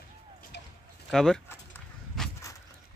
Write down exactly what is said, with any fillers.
का बरं?